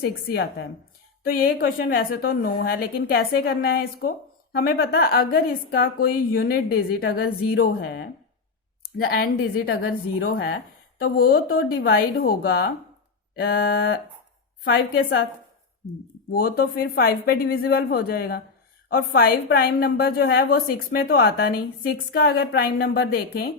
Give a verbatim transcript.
Six ही आता है। तो ये क्वेश्चन वैसे तो नो है, लेकिन कैसे करना है इसको, हमें पता अगर इसका कोई यूनिट डिजिट अगर जीरो है या एंड डिजिट अगर जीरो है तो वो तो डिवाइड होगा फाइव के साथ, वो तो फिर फाइव पे डिविजिबल हो जाएगा। और फाइव प्राइम नंबर जो है वो सिक्स में तो आता नहीं, सिक्स का अगर प्राइम नंबर देखें